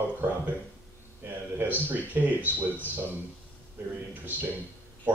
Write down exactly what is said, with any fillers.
outcropping, and it has three caves with some very interesting